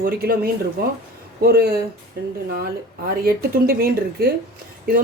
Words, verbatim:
ஒரு கிலோ மீன் இருக்கும். ஒரு ரெண்டு நாலு ஆறு எட்டு துண்டு மீன் இருக்குது. இது